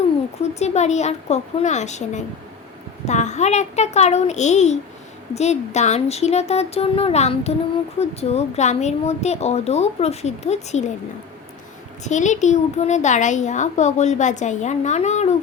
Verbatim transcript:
মুখুজ্জে বাড়ি আর কখনো আসে নাই। তাহার একটা কারণ এই যে দানশীলতার জন্য রামধনু মুখুজ্জ গ্রামের মধ্যে আদৌ প্রসিদ্ধ ছিলেন না। ছেলেটি উঠোনে দাঁড়াইয়া বগল বাজাইয়া নানা রূপ